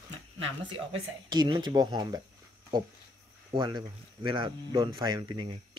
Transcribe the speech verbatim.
น้ำมันสิออกไปใส่กินมันจะบ่หอมแบบอบอ้วนเลยป่ะเวลาโดนไฟมันเป็นยังไง